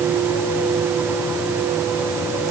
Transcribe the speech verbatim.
(no speech)